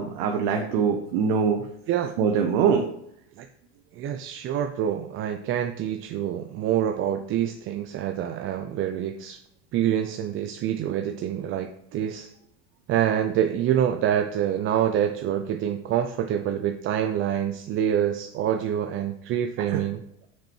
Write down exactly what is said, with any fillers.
I would like to know Yeah, furthermore. like, yes, sure, bro. I can teach you more about these things as I am very experienced in this video editing like this. And uh, you know that uh, now that you are getting comfortable with timelines, layers, audio, and keyframing,